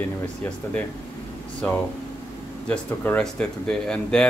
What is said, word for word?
anyways yesterday, so just took a rest day today. And then